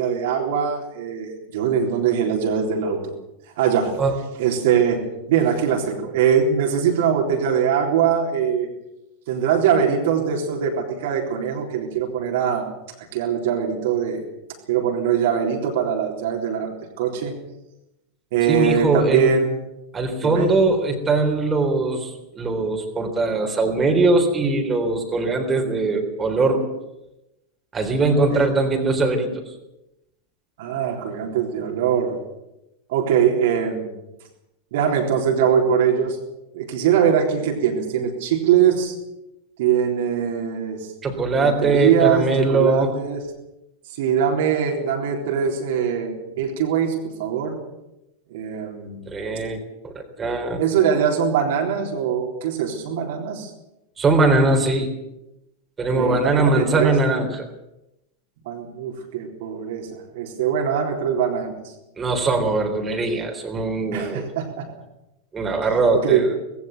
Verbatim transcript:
de agua, eh, yo de dónde dejé las llaves del auto. Ah, ya. Oh. Este, bien, aquí las tengo. Eh, necesito una botella de agua. Eh, ¿Tendrás llaveritos de estos de patica de conejo que le quiero poner a, aquí al llaverito de... Quiero ponerlo de llaverito para las llaves de la, del coche. Eh, sí, mijo. También... Eh, al fondo están los, los portasahumerios y los colgantes de olor. Allí va a encontrar también los llaveritos. Ah, colgantes de olor. Ok, eh, déjame entonces, ya voy por ellos. Quisiera ver aquí qué tienes. ¿Tienes chicles? ¿Tienes chocolate, caramelo? Sí, dame, dame tres eh, Milky Ways, por favor. Eh, tres, por acá. ¿Eso de allá son bananas o qué es eso? ¿Son bananas? Son bananas, sí. Tenemos banana, manzana, naranja. Uf, qué pobreza. Este, bueno, dame tres bananas. No somos verdulería, somos un, un abarrote. Okay.